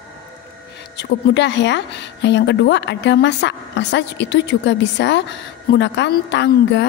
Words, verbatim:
Cukup mudah ya. Nah, yang kedua ada masak. Masak itu juga bisa menggunakan tangga